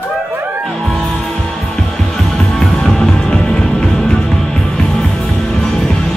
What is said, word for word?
(no speech)